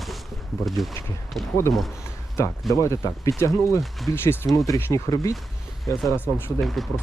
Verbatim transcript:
бордюрчики обходимо. Так, давайте так, підтягнули більшість внутрішніх робіт. Я зараз вам швиденько